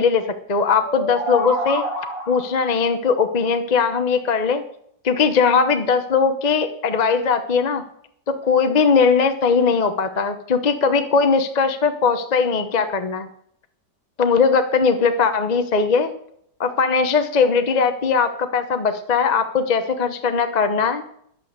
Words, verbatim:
ले ले सकते हो, आपको दस लोगों से पूछना नहीं है उनके ओपिनियन क्या हम ये कर ले, क्योंकि जहां भी दस लोगों की एडवाइस आती है ना, तो कोई भी निर्णय सही नहीं हो पाता, क्योंकि कभी कोई निष्कर्ष पे पहुंचता ही नहीं क्या करना है। तो मुझे तो लगता है न्यूक्लियर फैमिली सही है, और फाइनेंशियल स्टेबिलिटी रहती है, आपका पैसा बचता है, आपको जैसे खर्च करना है करना है,